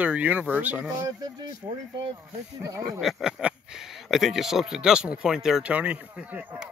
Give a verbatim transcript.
Their universe, I don't know. fifty, forty-five, fifty, I don't know. I think you slipped a decimal point there, Tony.